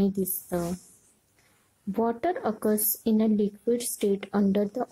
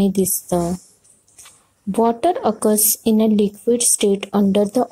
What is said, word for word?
दिसतं. Water occurs in a liquid state under the